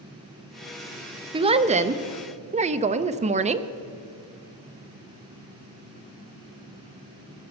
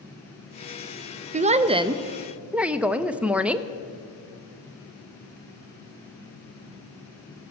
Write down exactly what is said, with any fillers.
To London? Where are you going this morning?